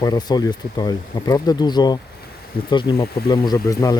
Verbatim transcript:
Parasol jest tutaj naprawdę dużo, więc też nie ma problemu, żeby znaleźć